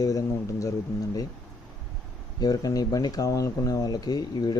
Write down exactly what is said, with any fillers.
విధంగా ఉండడం జరుగుతుందండి. ఎవరికైనా ఈ బండి కావాలనుకునే వాళ్ళకి ఈ వీడియో